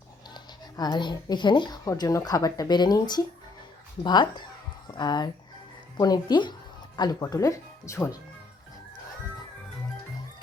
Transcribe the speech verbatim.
আর এখানে ওর জন্য খাবারটা বেড়ে নিয়েছি, ভাত আর পনির দিয়ে আলু পটলের ঝোল।